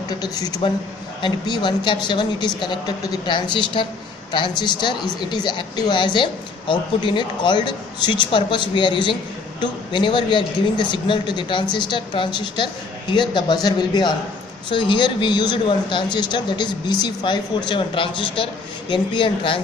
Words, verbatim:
to the switch one, and P one cap seven it is connected to the transistor. Transistor is it is active as a output unit called switch purpose. We are using to whenever we are giving the signal to the transistor transistor here the buzzer will be on. So here we used one transistor, that is B C five forty-seven transistor, N P N transistor.